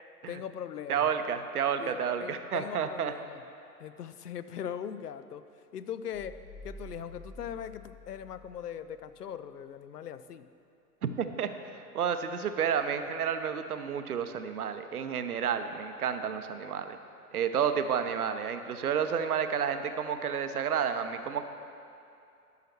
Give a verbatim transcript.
tengo Te problemas. ahorca, te ahorca, te Te- te- tengo ahorca. problemas. Entonces, pero un gato. ¿Y tú qué, qué tú eliges? Aunque tú te ves que tú eres más como de, de cachorro, de, de animales así. Bueno, si te supieras, a mí en general me gustan mucho los animales. En general, me encantan los animales. Eh, todo tipo de animales. eh, Inclusive los animales que a la gente como que le desagradan. A mí como